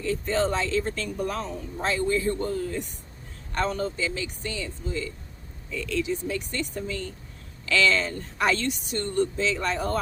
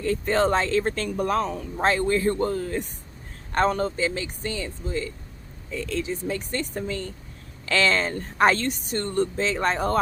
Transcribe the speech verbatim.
It felt like everything belonged right where it was. I don't know if that makes sense, but it, it just makes sense to me. And I used to look back like, oh,